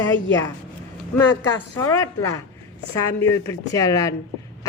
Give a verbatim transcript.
bahaya, maka sholatlah sambil berjalan